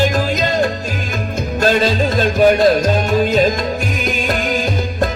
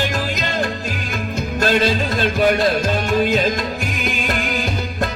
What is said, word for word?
കടലുകൾ പടകമുയർത്തി